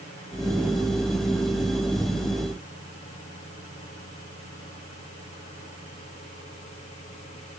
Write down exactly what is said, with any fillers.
(no speech)